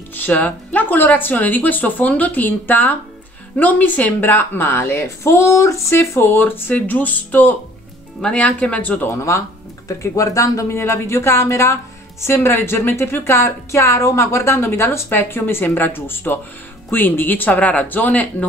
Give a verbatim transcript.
La colorazione di questo fondotinta non mi sembra male, forse forse giusto, ma neanche mezzo tono, va? Perché guardandomi nella videocamera sembra leggermente più chiaro, ma guardandomi dallo specchio mi sembra giusto, quindi chi ci avrà ragione non